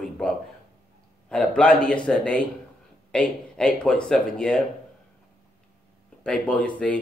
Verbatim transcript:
bro. Had a blindie yesterday, eight eight point seven, yeah. Played ball yesterday.